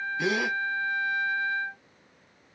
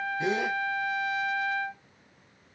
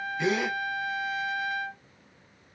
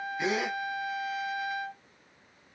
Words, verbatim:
(no speech)